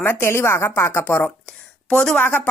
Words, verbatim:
நம்ம தெளிவாக பார்க்க போறோம். பொதுவாக